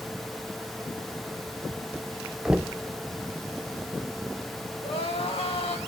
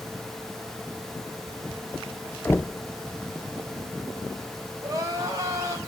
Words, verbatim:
(no speech)